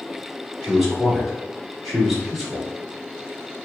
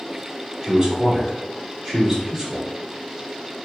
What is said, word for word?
She was quiet. She was peaceful.